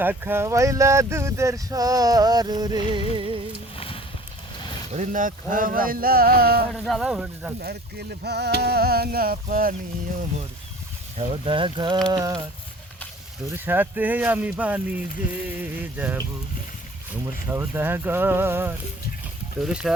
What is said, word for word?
শাখা বাইলা দুধের সর রে ওরে না খাওয়াইলা নারকেল ভাঙা পানি ওমর সওদাগর তোর সাথে আমি বাণিজ্যে যাব ওমর সওদাগর তোর